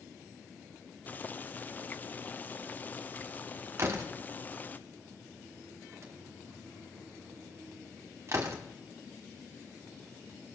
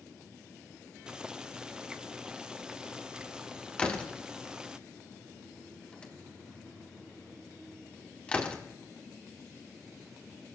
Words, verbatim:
(no speech)